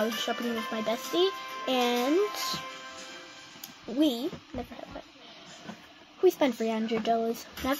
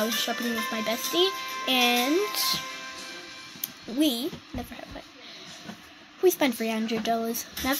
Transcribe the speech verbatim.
I was shopping with my bestie, and we never have it. We spent three hundred dollars. Never